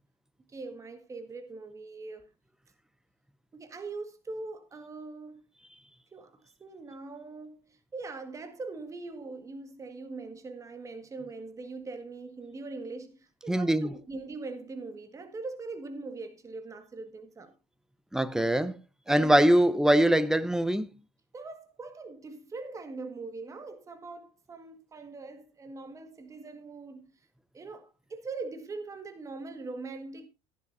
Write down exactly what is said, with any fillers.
Okay, my favorite movie. Okay, I used to. Uh, if you ask me now, yeah, that's a movie you you say you mentioned. I mentioned Wednesday. You tell me Hindi or English. I Hindi. watched the Hindi Wednesday movie. That that is very good movie actually of Nasiruddin Shah. Okay. And why you why you like that movie? That was quite a different kind of movie. Now it's about some kind of as a normal citizen who, you know, it's very different from that normal romantic